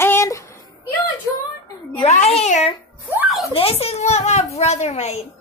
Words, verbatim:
And yeah, John. Right here, this is what my brother made.